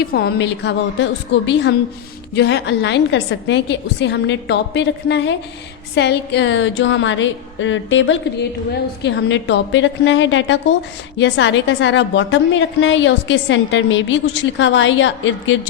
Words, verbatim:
Form में लिखा हुआ होता है उसको भी हम जो है अलाइन कर सकते हैं कि उसे हमने टॉप पे रखना है। सेल जो हमारे टेबल क्रिएट हुआ है उसके हमने टॉप पे रखना है डाटा को, या सारे का सारा बॉटम में रखना है, या उसके सेंटर में भी कुछ लिखा हुआ है, या इर्द गिर्द